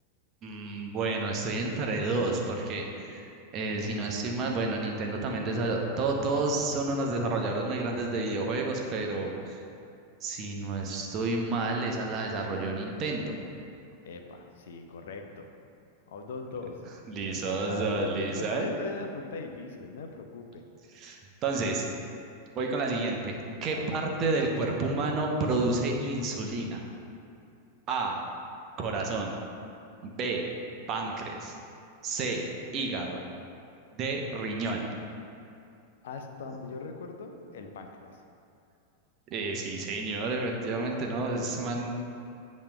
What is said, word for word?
Mm, bueno, estoy entre dos porque eh, si no estoy mal, bueno, Nintendo también desarrolla, todo- todos son unos desarrolladores muy grandes de videojuegos, pero si no estoy mal, esa la desarrolló Nintendo. Epa, sí, correcto. Vamos dos, dos. Listo, so- listo. Esta es una pregunta difícil, no me preocupe. Entonces, voy con la siguiente. ¿Qué parte del cuerpo humano produce insulina? A, corazón. B, páncreas. C, hígado. D, riñón. Hasta donde yo recuerdo, el páncreas. Eh, sí, señor, efectivamente, no, es man